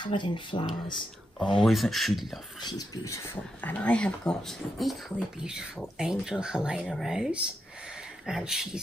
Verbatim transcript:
covered in flowers. Oh, isn't she lovely? She's beautiful. And I have got the equally beautiful Angel Helena Rose, and she's